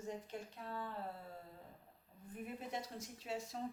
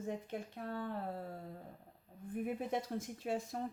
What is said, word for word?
Vous êtes quelqu'un, euh, vous vivez peut-être une situation